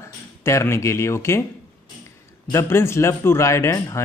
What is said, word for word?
तैरने के लिए। Okay, the Prince love to ride and